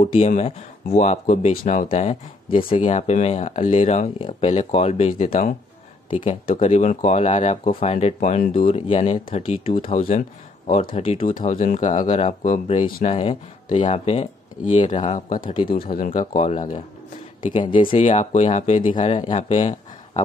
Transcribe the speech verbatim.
O T M है वो आपको बेचना होता है। जैसे कि यहाँ पे मैं ले रहा हूँ, पहले कॉल बेच देता हूँ, ठीक है। तो करीबन कॉल आ रहा है आपको फाइव हंड्रेड पॉइंट दूर, यानी थर्टी टू थाउजेंड, और थर्टी टू थाउजेंड का अगर आपको बेचना है तो यहाँ पे ये रहा आपका थर्टी टू थाउजेंड का कॉल आ गया, ठीक है। जैसे ही आपको यहाँ पे दिखा रहा है, यहाँ पे